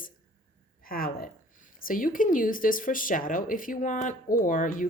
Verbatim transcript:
palette. So you can use this for shadow if you want, or you